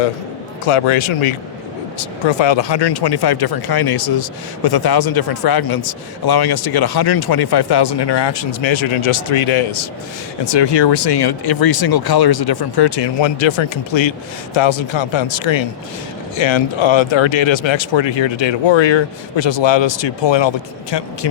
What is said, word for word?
Uh, collaboration, we profiled one hundred twenty-five different kinases with one thousand different fragments, allowing us to get one hundred twenty-five thousand interactions measured in just three days. And so here we're seeing every single color is a different protein, one different complete one thousand compound screen. And uh, our data has been exported here to Data Warrior, which has allowed us to pull in all the chem